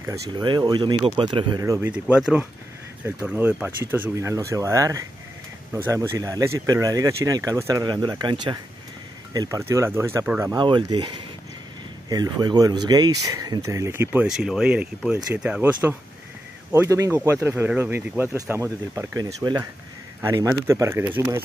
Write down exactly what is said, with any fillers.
Casi lo es, hoy domingo cuatro de febrero veinticuatro, el torneo de Pachito Subinal no se va a dar, no sabemos si la da Alexis, pero la Liga China del Calvo está arreglando la cancha, el partido de las dos está programado, el de el juego de los gays, entre el equipo de Siloé y el equipo del siete de agosto. Hoy domingo cuatro de febrero veinticuatro estamos desde el Parque Venezuela, animándote para que te sumes.